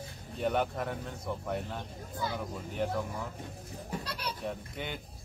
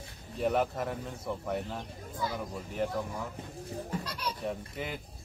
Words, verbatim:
ialah current Minister of Finance, Honorable Dia Tongor, dan ke